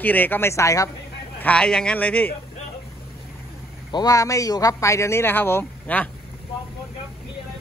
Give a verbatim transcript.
ขี้เหร่ก็ไม่ใส่ครับขายอย่างนั้นเลยพี่เพราะว่าไม่อยู่ครับไปเดี๋ยวนี้เลยครับผมนะ